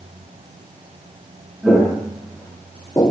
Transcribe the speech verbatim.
(no speech)